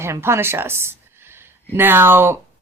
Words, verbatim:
him punish us. Now,